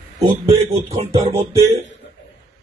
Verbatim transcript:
উদ্বেগ উৎকণ্ঠার মধ্যে